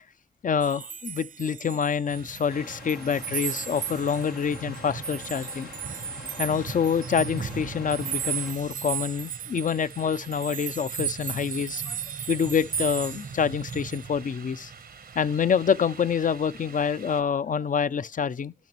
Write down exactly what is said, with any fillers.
uh, with lithium ion and solid state batteries offer longer range and faster charging. And also charging stations are becoming more common even at malls nowadays, office and highways. We do get uh, charging station for EVs, and many of the companies are working wire, uh, on wireless charging,